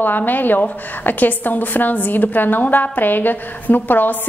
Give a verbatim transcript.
melhor a questão do franzido para não dar prega no próximo